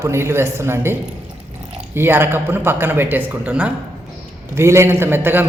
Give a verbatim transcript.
నీళ్ళు వేస్తున్నాండి. ఈ అరకప్పును పక్కన పెట్టేసుకుంటున్నా. వీలైనంత మెత్తగా